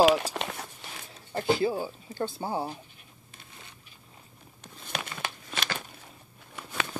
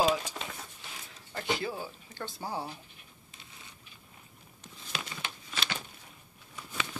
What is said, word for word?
They're cute. Look how small.